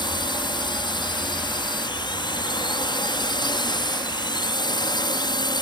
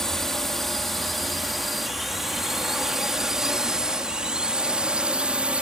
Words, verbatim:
(no speech)